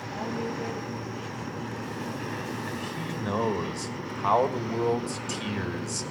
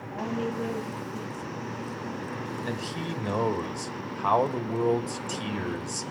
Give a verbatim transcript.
And he knows how the world's tears